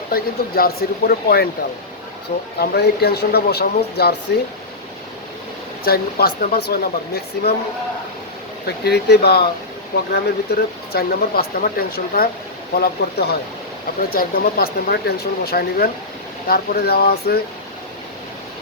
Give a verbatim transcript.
এটা কিন্তু জার্সির উপরে পয়েন্টাল। সো আমরা এই টেনশনটা বসাবো জার্সি চার পাঁচ নাম্বার ছয় নাম্বার ম্যাক্সিমাম ফ্যাক্টরিতে বা প্রোগ্রামের ভিতরে চার নাম্বার পাঁচ নাম্বার টেনশনটা ফলো আপ করতে হয়। আপনারা চার নাম্বার পাঁচ নাম্বারে টেনশন বসায় নেবেন। তারপরে দেওয়া আছে